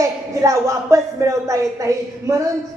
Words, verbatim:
जिला वापस मिळवता येत नाही. म्हणून